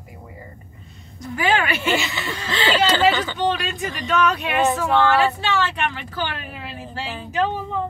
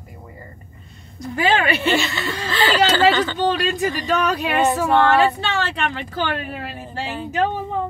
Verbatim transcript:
Be weird. Very. Hey guys, I just pulled into the dog hair yeah, salon. It's not like I'm recording or anything. Go along.